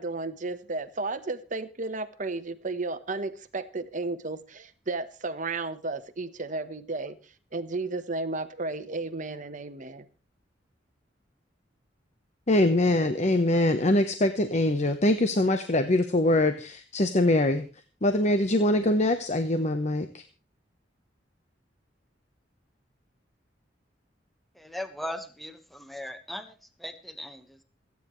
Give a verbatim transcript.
doing just that. So I just thank you and I praise you for your unexpected angels that surrounds us each and every day. In Jesus' name I pray. Amen and amen. Amen. Amen. Unexpected angel. Thank you so much for that beautiful word, Sister Mary. Mother Mary, did you want to go next? I yield my mic. Okay, that was beautiful, Mary. Unexpected angels.